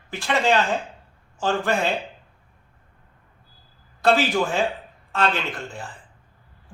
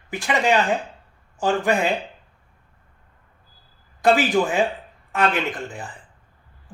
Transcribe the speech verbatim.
पिछड़ गया है और वह कवि जो है आगे निकल गया है।